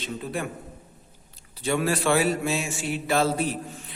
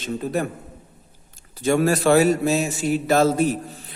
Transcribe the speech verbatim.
to them. तो जब हमने सॉइल में सीड डाल दी